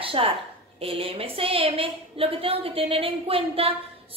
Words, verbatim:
hallar el M C M, lo que tengo que tener en cuenta